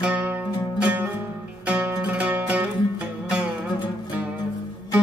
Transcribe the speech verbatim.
(no speech)